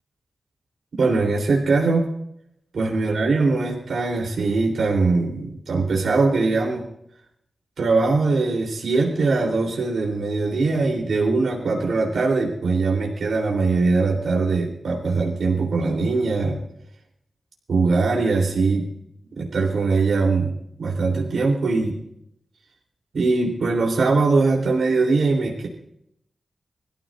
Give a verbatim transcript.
Bueno, en ese caso, pues mi horario no es tan así, tan, tan pesado que digamos. Trabajo de siete a doce del mediodía y de una a cuatro de la tarde, y pues ya me queda la mayoría de la tarde para pasar tiempo con la niña, jugar y así estar con ella un- bastante tiempo y, y pues los sábados hasta mediodía y me quedo.